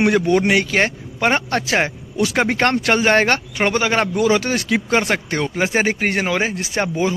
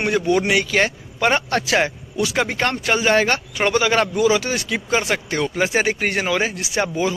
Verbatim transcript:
मुझे बोर नहीं किया है, पर अच्छा है, उसका भी काम चल जाएगा। थोड़ा बहुत अगर आप बोर होते तो स्किप कर सकते हो। प्लस यार एक रीजन और है जिससे आप बोर